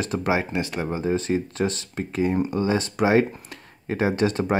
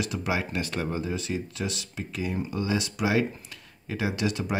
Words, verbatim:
the brightness level. There you see it just became less bright. It adjusts the brightness